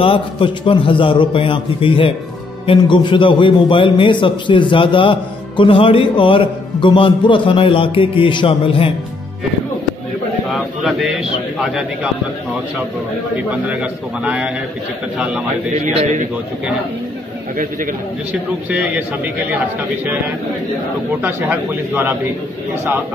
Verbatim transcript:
लाख पचपन हजार रुपए आंकी गई है। इन गुमशुदा हुए मोबाइल में सबसे ज्यादा कुन्हाड़ी और गुमानपुरा थाना इलाके के शामिल हैं। पूरा देश आज़ादी का अमृत महोत्सव भी पंद्रह अगस्त को मनाया है। पिछहत्तर साल हमारे देश की आज़ादी हो चुके हैं। निश्चित रूप से ये सभी के लिए हर्ष का विषय है। तो कोटा शहर पुलिस द्वारा भी इस